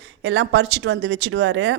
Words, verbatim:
எல்லாம் பறிச்சுட்டு வந்து வச்சுடுவார்.